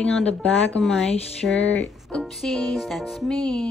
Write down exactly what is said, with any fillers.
On the back of my shirt. Oopsies, that's me.